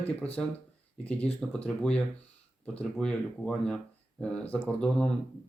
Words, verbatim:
Великий процент, який дійсно потребує, потребує лікування за кордоном.